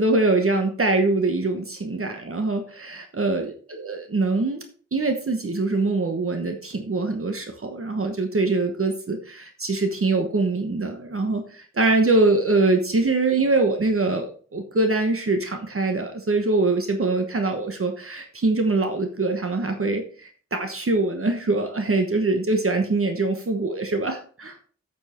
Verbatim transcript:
都会有这样代入的一种情感，然后，呃呃，能因为自己就是默默无闻地挺过很多时候，然后就对这个歌词其实挺有共鸣的。然后当然就呃，其实因为我那个我歌单是敞开的，所以说我有一些朋友看到我说听这么老的歌，他们还会打趣我呢，说：“哎，就是就喜欢听点这种复古的是吧？”